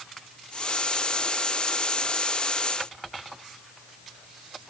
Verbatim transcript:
(no speech)